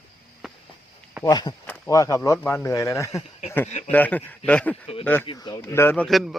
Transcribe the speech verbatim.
ว่าว่าขับรถมาเหนื่อยเลยนะเดินเดินเดินเดินมาขึ้น